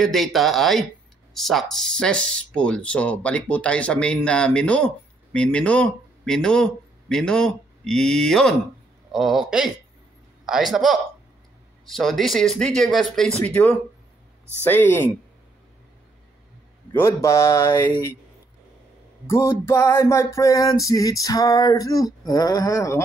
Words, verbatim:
data ay successful. So, balik po tayo sa main uh, menu. Main menu, menu, menu, yun. Okay. Ayos na po. So, this is D J West Plains with you saying goodbye. Goodbye, my friends. It's hard to... Uh,